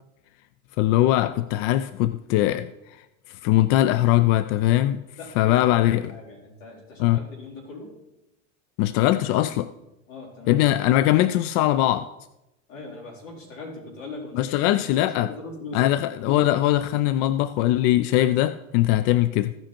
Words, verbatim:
فاللي هو كنت عارف، كنت في منتهى الإحراج بقى، أنت فاهم؟ لا طب فبقى بعد هقول لك كده. حاجه، انت انت اشتغلت آه. اليوم ده كله؟ ما اشتغلتش أصلا. اه. يا ابني أنا ما كملتش نص ساعة على بعض. ايوه انا بحسبك اشتغلت، كنت اقول لك ما قلت لي اشتغلتش، لا. اشتغلت خلاص انا بيوصل. دخل... هو ده هو دخلني المطبخ وقال لي شايف ده، انت هتعمل كده.